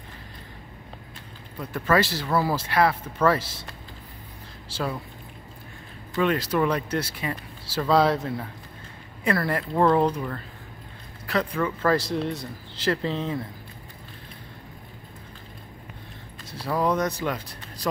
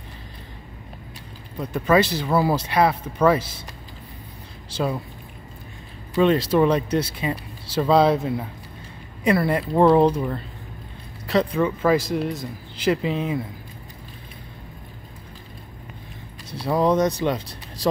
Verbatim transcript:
but the prices were almost half the price. So really a store like this can't survive in the internet world where cutthroat prices and shipping, and this is all that's left. It's all